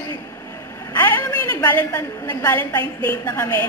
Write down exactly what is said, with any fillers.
Ay, alam mo yung nag-Valentine's nag-Valentine's date na kami.